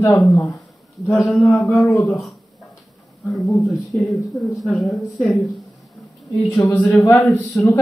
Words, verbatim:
Давно. Даже на огородах арбузы сеют, сажают, сеют. И что, вызревали все? Ну,